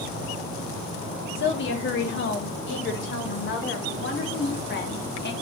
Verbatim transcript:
Sylvia hurried home, eager to tell her mother of a wonderful new friend